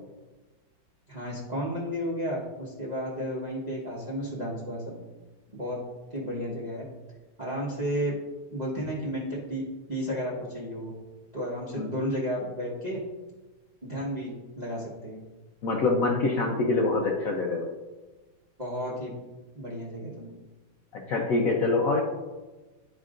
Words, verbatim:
हाँ, इस्कॉन मंदिर हो गया। उसके बाद वहीं पे एक आश्रम है, सुधांशु आश्रम। बहुत ही बढ़िया जगह है। आराम से, बोलते हैं ना कि मेंटल पीस अगर आपको चाहिए हो, तो आराम से दोनों जगह आप बैठ के ध्यान भी लगा सकते हैं। मतलब मन की शांति के लिए बहुत अच्छा जगह है वो। बहुत ही बढ़िया जगह है दोनों। अच्छा ठीक है, चलो। और